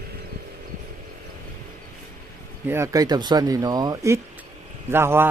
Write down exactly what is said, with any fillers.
Cây tầm xuân thì nó ít ra hoa.